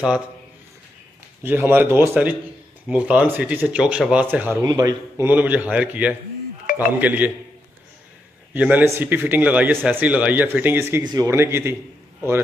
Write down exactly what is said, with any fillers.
साथ ये हमारे दोस्त हैं जी मुल्तान सिटी से, चौक शहबाज से, हारून भाई, उन्होंने मुझे हायर किया है काम के लिए। ये मैंने सीपी फिटिंग लगाई है, सैसरी लगाई है, फिटिंग इसकी किसी और ने की थी।